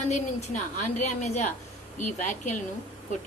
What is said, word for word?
అందించిన ఆండ్రియా మెజా ఈ వ్యాఖ్యలను